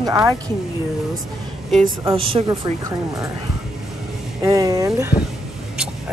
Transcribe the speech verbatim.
I can use is a sugar-free creamer. And